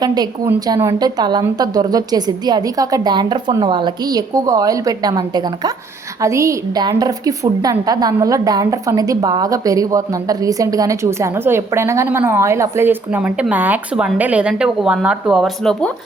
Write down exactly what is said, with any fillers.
కంటే ఎక్కువ ఉంచాను అంటే తలంతా దురదొచ్చేసిద్ది. అది కాక డాండ్రఫ్ ఉన్న వాళ్ళకి ఎక్కువగా ఆయిల్ పెట్టామంటే కనుక అది డాండ్రఫ్కి ఫుడ్ అంట, దానివల్ల డాండ్రఫ్ అనేది బాగా పెరిగిపోతుందంట. రీసెంట్గానే చూశాను. సో ఎప్పుడైనా కానీ మనం ఆయిల్ అప్లై చేసుకున్నామంటే మ్యాక్స్ వన్ డే లేదంటే ఒక వన్ ఆర్ టూ అవర్స్ లోపు